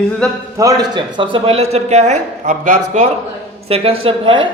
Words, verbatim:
This is the third step. सबसे पहले step क्या है? Apgar score. सेकंड स्टेप है